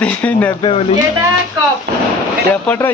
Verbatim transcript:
ନେବେ ବୋଲି ଏଟା କପ୍ ଏଟା